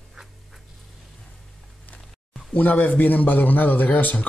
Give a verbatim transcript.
Una vez bien embadurnado de grasa